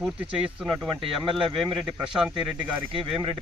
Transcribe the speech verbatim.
పూర్తి చేయిస్తున్నటువంటి ఎమ్మెల్యే వేమిరెడ్డి ప్రశాంతి రెడ్డి గారికి, వేమిరెడ్డి